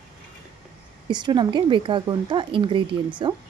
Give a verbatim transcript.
ಇಷ್ಟು ನಮಗೆ ಬೇಕಾಗುವಂಥ ಇಂಗ್ರೀಡಿಯೆಂಟ್ಸು.